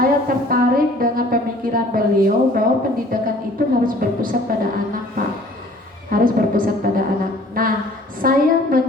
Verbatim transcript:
Saya tertarik dengan pemikiran beliau bahwa pendidikan itu harus berpusat pada anak, Pak. Harus berpusat pada anak. Nah, saya